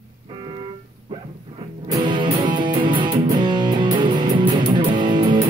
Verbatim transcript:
(no speech)